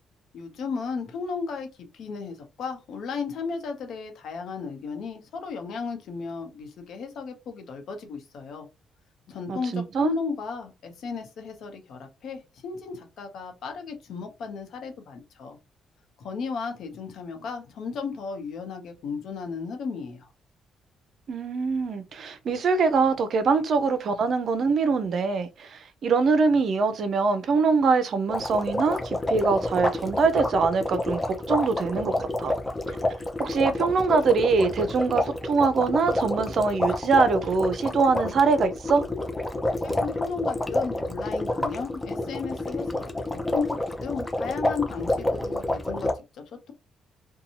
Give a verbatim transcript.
요즘은 평론가의 깊이 있는 해석과 온라인 참여자들의 다양한 의견이 서로 영향을 주며 미술계 해석의 폭이 넓어지고 있어요. 아, 전통적 진짜? 평론과 에스엔에스 해설이 결합해 신진 작가가 빠르게 주목받는 사례도 많죠. 건의와 대중 참여가 점점 더 유연하게 공존하는 흐름이에요. 음, 미술계가 더 개방적으로 변하는 건 흥미로운데, 이런 흐름이 이어지면 평론가의 전문성이나 깊이가 잘 전달되지 않을까 좀 걱정도 되는 것 같아. 혹시 평론가들이 대중과 소통하거나 전문성을 유지하려고 시도하는 사례가 있어? 최근 평론가들은 온라인 강연, 에스엔에스 해설, 인터뷰 등 다양한 방식으로 대중과 직접 소통